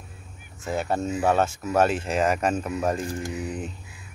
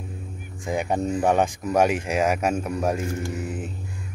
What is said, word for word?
Saya akan balas kembali, saya akan kembali